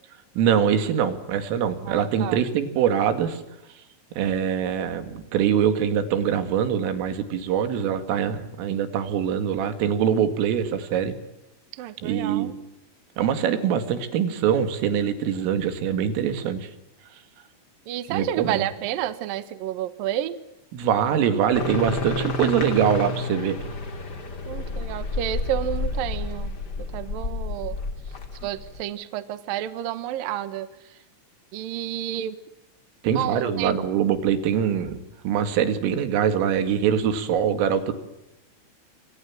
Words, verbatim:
Não, esse não, essa não. Ela Ah, tem tá. três temporadas. é, creio eu que ainda estão gravando, né, mais episódios. Ela tá, ainda tá rolando lá. Tem no Globoplay essa série. Ah, que legal. E é uma série com bastante tensão, cena eletrizante, assim, é bem interessante. E você acha que vale a Recomendo. pena assinar esse Globoplay? Vale, vale, tem bastante coisa legal lá pra você ver. Muito legal, porque esse eu não tenho. Eu até vou. Se você indicou essa série, eu vou dar uma olhada. E. Tem Bom, vários lá no tem. Globoplay, tem umas séries bem legais lá, é Guerreiros do Sol, Garota